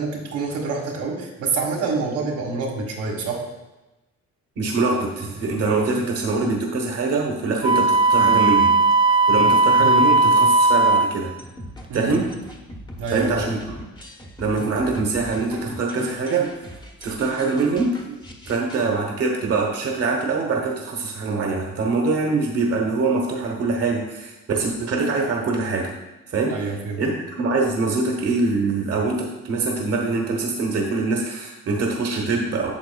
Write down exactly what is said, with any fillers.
ممكن تكون واخد راحتك قوي، بس عامة الموضوع بيبقى ملخبط شوية، صح؟ مش ملخبط. انت انا قلت لك انت في سنه اولى بيدوك كذا حاجه، وفي الاخر انت بتختار حاجه منهم، ولما تختار حاجه منهم بتتخصص فيها بعد كده، فاهم؟ فانت ايوه. عشان لما يكون عندك مساحه ان انت تختار كذا حاجه، تختار حاجه منهم، فانت بعد كده بتبقى بشكل عام في الاول، بعد كده بتتخصص في حاجه معينه. فالموضوع يعني مش بيبقى اللي هو مفتوح على كل حاجه، بس بيخليك عارف عن كل حاجه، فاهم؟ ايوه فهمت. انت تكون عايز نظرتك ايه ال- او انت مثلا في دماغك ان انت مسيستم زي كل الناس ان انت تخش طب او